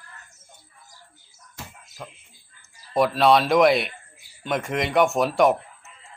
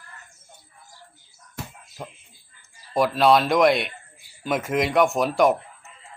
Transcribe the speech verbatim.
อดนอนด้วยเมื่อคืนก็ฝนตก